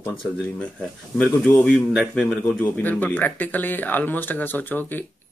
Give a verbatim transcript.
Open surgery में है। मेरे को जो अभी नेट में मेरे को जो ओपिनियन मिली, प्रैक्टिकली ऑलमोस्ट अगर सोचो कि